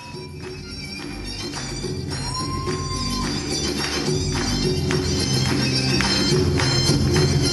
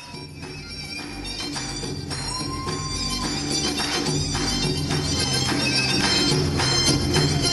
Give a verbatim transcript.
(no speech)